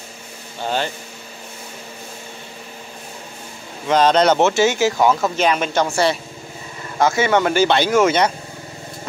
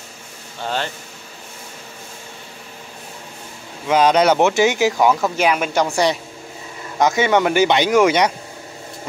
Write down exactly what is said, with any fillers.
Đấy. Và đây là bố trí cái khoảng không gian bên trong xe. À, khi mà mình đi bảy người nhá,